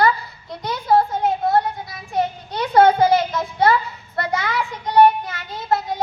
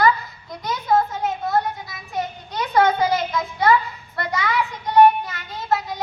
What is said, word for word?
किती सोसले बोल जनांचे किती सोसले कष्ट स्वतः शिकले ज्ञानी बनले